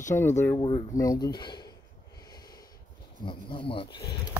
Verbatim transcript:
center there where it melted. Not, not much.